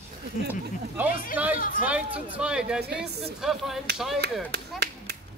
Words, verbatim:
Ausgleich zwei zu zwei. Der nächste Treffer entscheidet.